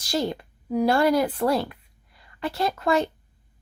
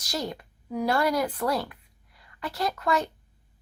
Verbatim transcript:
shape, not in its length. I can't quite